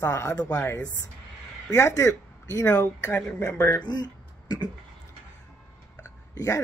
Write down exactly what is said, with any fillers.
saw otherwise. We have to, you know, kind of remember, you got